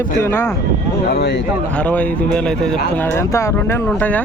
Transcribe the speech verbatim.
చెప్తున్నా అరవై అరవై ఐదు వేలు అయితే చెప్తున్నారు. ఎంత రెండేళ్ళు ఉంటాయా?